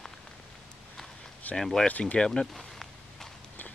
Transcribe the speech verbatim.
Sandblasting cabinet.